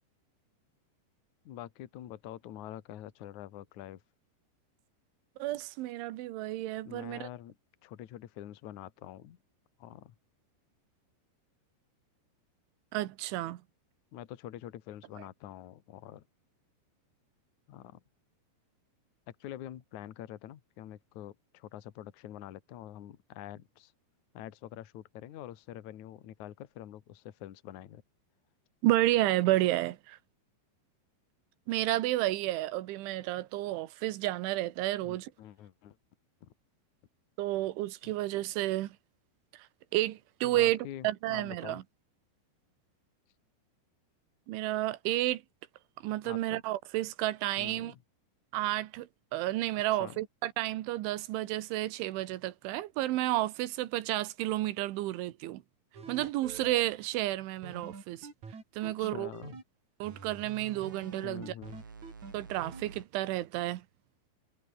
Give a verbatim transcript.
बाकी तुम बताओ, तुम्हारा कैसा चल रहा है वर्क लाइफ? बस मेरा भी वही है, पर मैं मेरा। यार छोटी छोटी फिल्म्स बनाता हूँ। और अच्छा। मैं तो छोटी छोटी फिल्म्स बनाता हूँ। और एक्चुअली अभी हम प्लान कर रहे थे ना कि हम एक छोटा सा प्रोडक्शन बना लेते हैं, और हम एड्स एड्स वगैरह शूट करेंगे, और उससे रेवेन्यू निकाल कर फिर हम लोग उससे फिल्म्स बनाएंगे। बढ़िया है, बढ़िया है। मेरा भी वही है, अभी मेरा तो ऑफिस जाना रहता है रोज। हम्म। तो उसकी वजह से एट टू एट हो बाकी जाता है आप मेरा। बताओ। मेरा एट, मतलब मेरा आपका। ऑफिस का टाइम हम्म। आठ अ, नहीं, मेरा अच्छा। ऑफिस का टाइम तो दस बजे से छह बजे तक का है, पर मैं ऑफिस से पचास किलोमीटर दूर रहती हूँ। मतलब दूसरे शहर में है मेरा ऑफिस। तो मेरे को अच्छा। रोड रूट करने में ही दो घंटे लग हम्म जाते। हम्म। तो ट्रैफिक इतना रहता है।